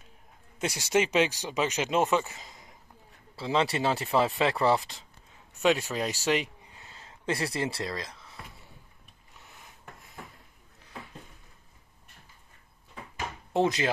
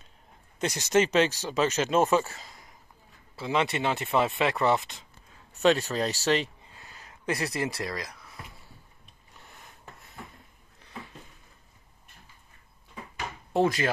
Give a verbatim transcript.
This is Steve Biggs at Boatshed Norfolk with a nineteen ninety-five Faircraft thirty-three A C. This is the interior. All G R